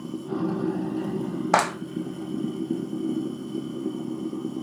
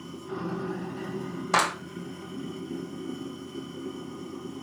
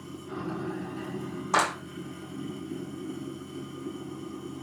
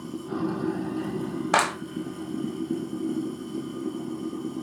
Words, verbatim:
(no speech)